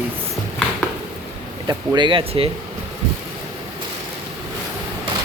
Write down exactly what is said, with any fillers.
এটা পড়ে গেছে।